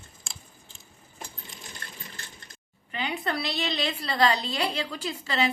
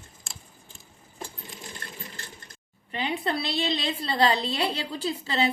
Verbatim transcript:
friends हमने ये less लगा ली है, ये कुछ इस तरह